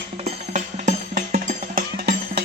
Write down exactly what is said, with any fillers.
(no speech)